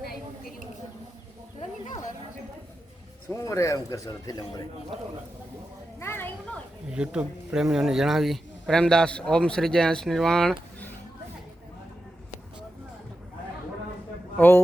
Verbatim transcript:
શું રે એમ કરશો ફિલ્મ રે યુટ્યુબ પ્રેમીઓને જણાવી પ્રેમદાસ ઓમ શ્રી જય નિર્વાણ ઓ